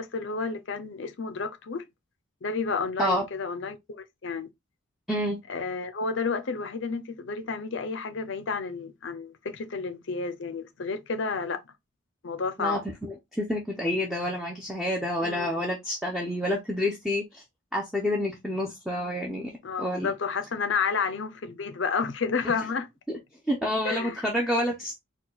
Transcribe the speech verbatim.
اللي هو اللي كان اسمه دراج تور، ده بيبقى اونلاين اه كده، اونلاين كورس يعني. امم آه هو ده الوقت الوحيد ان انت تقدري تعملي اي حاجة بعيدة عن ال... عن فكرة الامتياز يعني، بس غير كده لا، الموضوع اه صعب. تحسي تحسي انك متأيدة، ولا معاكي شهادة، ولا مم. ولا بتشتغلي ولا بتدرسي، حاسة كده انك في النص اه يعني اه ولا بالظبط، وحاسة ان انا عالة عليهم في البيت بقى وكده، فاهمة. اه ولا متخرجة ولا